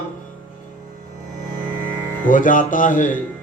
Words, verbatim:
हो जाता है